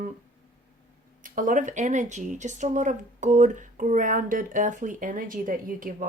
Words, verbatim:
a lot of energy, just a lot of good, grounded, earthly energy that you give off.